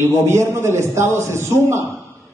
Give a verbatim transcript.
El gobierno del estado se suma